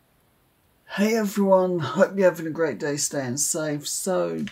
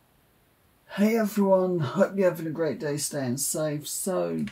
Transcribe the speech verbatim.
Hey everyone, hope you're having a great day, staying safe. So